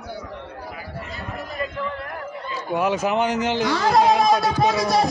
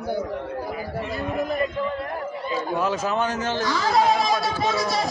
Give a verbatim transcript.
వాళ్ళకి సామాన్యం పట్టించుకోవడం